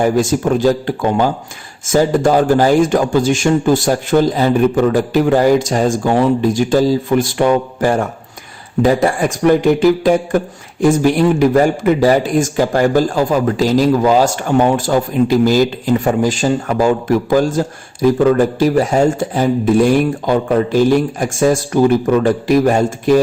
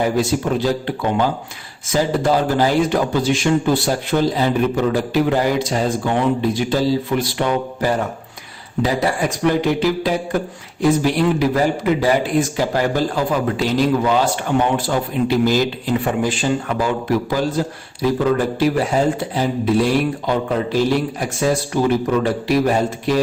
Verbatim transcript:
privacy project, comma, said the organized opposition to sexual and reproductive rights has gone digital, full stop, para. Data exploitative tech is being developed that is capable of obtaining vast amounts of intimate information about pupils' reproductive health and delaying or curtailing access to reproductive health care.